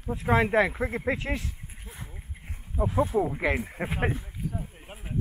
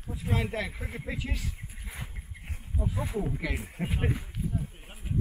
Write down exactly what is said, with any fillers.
What's going down? Cricket pitches? Football. Oh, football again.